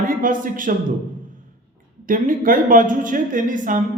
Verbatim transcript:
પારિભાષિક શબ્દો તેમની કઈ બાજુ છે તેની સામે